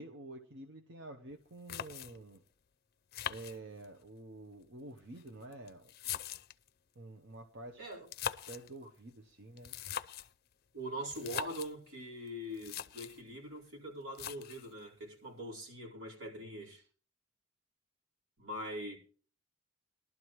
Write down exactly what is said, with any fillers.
o equilíbrio ele tem a ver com é, o, o ouvido, não é? Um, uma parte é. perto do ouvido, assim, né? O nosso órgão que do equilíbrio fica do lado do ouvido, né? Que é tipo uma bolsinha com umas pedrinhas. Mas